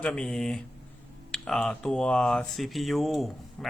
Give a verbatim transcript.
จะมีตัว ซี พี ยู